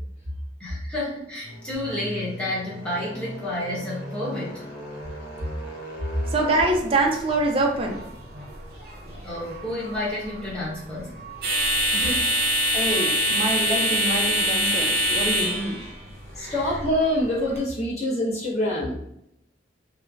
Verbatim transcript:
Too late, that bite requires a permit. So, guys, dance floor is open. Oh, who invited him to dance first? Hey, my leg inviting themselves. What do you mean? Stop him before this reaches Instagram.